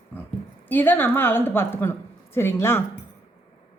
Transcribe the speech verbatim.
இதை நம்ம அளந்து பார்த்துக்கணும். சரிங்களா?